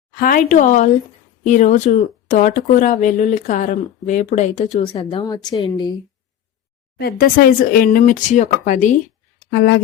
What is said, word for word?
Hi to all. ఈరోజు తోటకూర వెల్లుల్లి కారం వేపుడైతే చూసేద్దాం, వచ్చేయండి. పెద్ద సైజు ఎండుమిర్చి ఒక పది, అలాగే